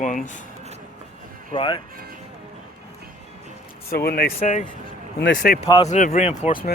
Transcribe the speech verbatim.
ones, right? So when they say when they say positive reinforcement